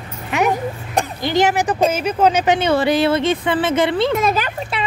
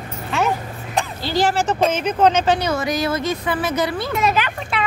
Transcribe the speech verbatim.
है। इंडिया में तो कोई भी कोने पे नहीं हो रही होगी इस समय गर्मी।